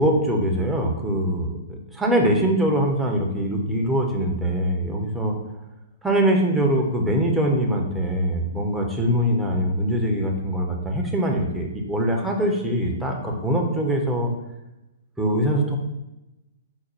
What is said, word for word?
부업 쪽에서요. 그 사내 메신저로 항상 이렇게 이루 이루어지는데 여기서 사내 메신저로 그 매니저님한테 뭔가 질문이나 아니면 문제 제기 같은 걸 갖다 핵심만 이렇게 이 원래 하듯이 딱 그러니까 본업 쪽에서 그 의사소통